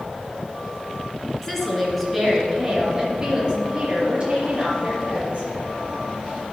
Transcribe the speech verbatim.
Cicely was very pale, and Felix and Peter were taking off their coats.